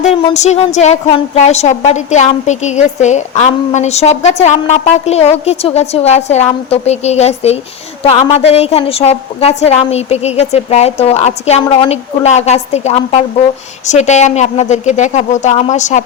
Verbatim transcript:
আমাদের মুন্সিগঞ্জে এখন প্রায় সব বাড়িতে আম পেকে গেছে। আম মানে সব গাছের আম না পাকলেও কিছু কিছু গাছের আম তো পেকে গেছেই। তো আমাদের এইখানে সব গাছের আমই পেকে গেছে প্রায়। তো আজকে আমরা অনেকগুলো গাছ থেকে আম পারবো, সেটাই আমি আপনাদেরকে দেখাবো। তো আমার সাথে